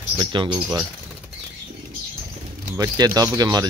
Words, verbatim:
बच्चों के ऊपर, बच्चे दब के मर